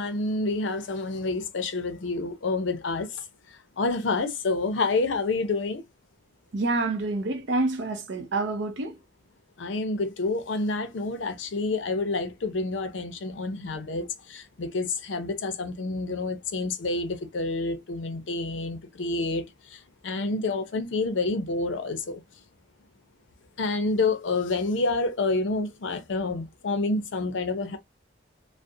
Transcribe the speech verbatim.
And we have someone very special with you, um, with us, all of us. So, hi, how are you doing? Yeah, I'm doing great. Thanks for asking. How about you? I am good too. On that note, actually, I would like to bring your attention on habits because habits are something, you know, it seems very difficult to maintain, to create, and they often feel very bored also. And uh, uh, when we are, uh, you know, fi- um forming some kind of a